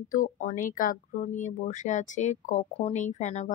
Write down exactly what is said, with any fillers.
কিন্তু অনেক আগ্রহ নিয়ে বসে আছে কখন এই ফেনা ভাত